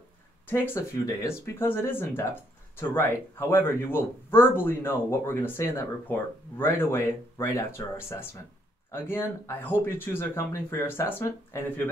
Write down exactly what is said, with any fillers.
Takes a few days because it is in depth to write. However, you will verbally know what we're going to say in that report right away, right after our assessment. Again, I hope you choose our company for your assessment, and if you have